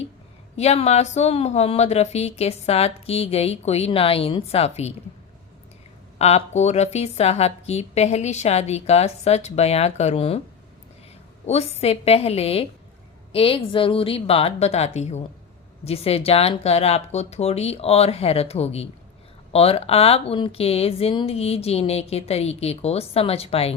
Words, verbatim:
या मासूम मोहम्मद रफ़ी के साथ की गई कोई नाइंसाफ़ी। आपको रफ़ी साहब की पहली शादी का सच बयां करूं, उससे पहले एक ज़रूरी बात बताती हूँ जिसे जानकर आपको थोड़ी और हैरत होगी और आप उनके ज़िंदगी जीने के तरीके को समझ पाएंगे।